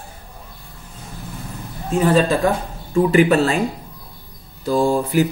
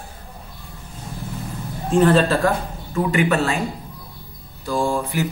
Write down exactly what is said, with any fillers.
তিন হাজার টাকা, টু ট্রিপল নাইন। তো ফ্লিপ